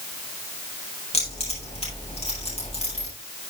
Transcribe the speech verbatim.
(no speech)